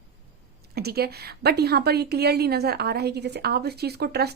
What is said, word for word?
ठीक है। बट यहाँ पर ये क्लियरली नजर आ रहा है कि जैसे आप इस चीज को ट्रस्ट